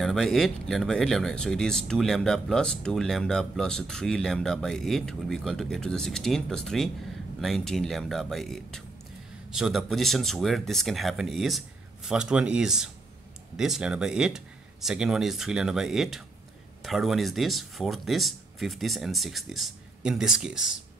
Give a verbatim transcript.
lambda by eight, lambda by eight, lambda. So it is two lambda plus two lambda plus three lambda by eight will be equal to eight to the sixteen plus three, nineteen lambda by eight. So the positions where this can happen is, first one is this lambda by eight, second one is three lambda by eight, third one is this, fourth this, fifth this, and sixth this. In this case,